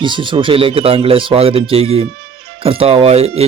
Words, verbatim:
ഈ ശുശ്രൂഷയിലേക്ക് താങ്കളെ സ്വാഗതം ചെയ്യുകയും കർത്താവായ